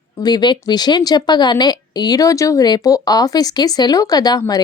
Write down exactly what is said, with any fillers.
వివేక్ విషయం చెప్పగానే ఈరోజు రేపు ఆఫీస్కి సెలవు కదా మరి